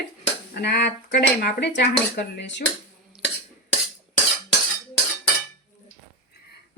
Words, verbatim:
અને આ કડાઈમાં આપણે ચાહણી કરી લઈશું.